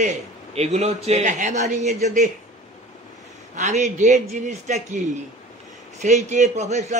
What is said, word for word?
এগুলো হচ্ছে হ্যামারিং এর যদি আমি ডেট জিনিসটা কি সেইটি প্রফেসর